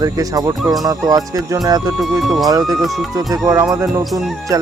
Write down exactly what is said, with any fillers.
তাদেরকে সাপোর্ট করো না। তো আজকের জন্য এতটুকুই। তো ভালো থেকো, সুস্থ থেকো, আর আমাদের নতুন চ্যানেল